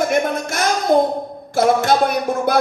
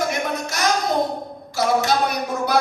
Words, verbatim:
Bagaimana kamu? Kalau kamu ingin berubah